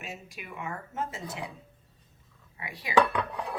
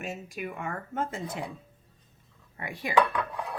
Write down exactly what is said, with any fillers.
into our muffin tin right here.